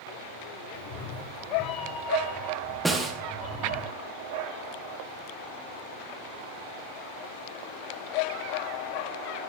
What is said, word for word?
(no speech)